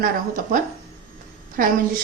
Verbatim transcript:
आहोत आपण फ्राय म्हणजे